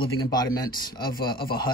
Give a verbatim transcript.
living embodiment of a, of a hut.